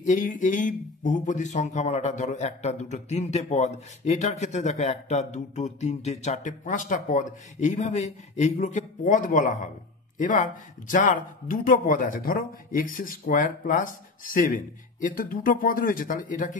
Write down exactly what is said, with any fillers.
এই এই বহুপদী সংখ্যামালাটা ধরো একটা দুটো তিনটে পদ, এটার ক্ষেত্রে দেখো একটা দুটো তিনটে চারটে পাঁচটা পদ, এইভাবে এইগুলোকে পদ বলা হবে। এবার যার দুটো পদ আছে, ধরো এক্স স্কোয়ার প্লাস সেভেন, এর তো দুটো পদ রয়েছে, তাহলে এটাকে